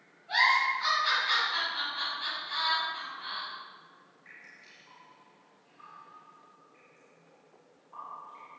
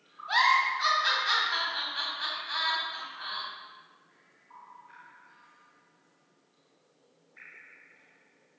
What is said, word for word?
(no speech)